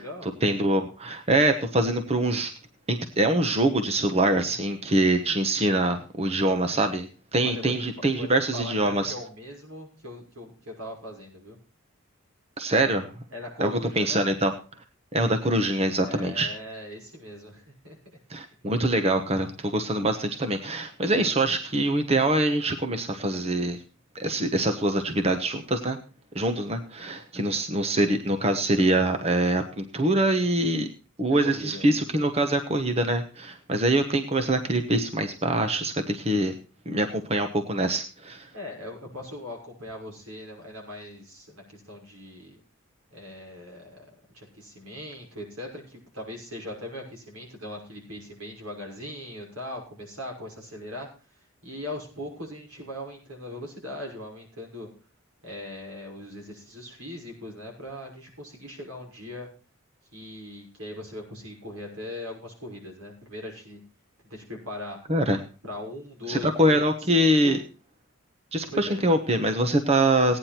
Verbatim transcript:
Tô Legal. tendo. É, tô fazendo por um. j- É um jogo de celular, assim, que te ensina o idioma, sabe? Tem, Olha, eu vou tem, te, di- fa- tem vou te diversos falar que eu acho que é o idiomas. mesmo que eu, que eu, que eu tava fazendo, viu? Sério? É da É o que eu tô coruja, não é? pensando, então. É o da corujinha, exatamente. É, esse mesmo. Muito legal, cara. Tô gostando bastante também. Mas é isso, eu acho que o ideal é a gente começar a fazer esse- essas duas atividades juntas, né? Juntos, né? Que no, no, seri- no caso seria é, a pintura e E a o exercício corrida. físico, que no caso é a corrida, né? Mas aí eu tenho que começar naquele pace mais baixo, você vai ter que me acompanhar um pouco nessa. É, eu, eu posso acompanhar você ainda ainda mais na questão de, eh, de aquecimento, etcétera. Que talvez seja até meu aquecimento, dar aquele pace bem devagarzinho, e tal, começar, começar a acelerar. E aí, aos poucos a gente vai aumentando a velocidade, vai aumentando eh, os exercícios físicos, né, para a gente conseguir chegar um dia que, que aí você vai conseguir correr até algumas corridas, né? Primeiro a gente tenta te preparar Cara, para um, você tá dois, correndo três. que. Desculpa Pois te é. interromper, mas você tá